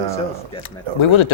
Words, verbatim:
Uh, we would have